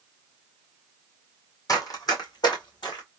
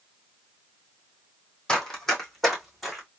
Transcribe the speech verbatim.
(no speech)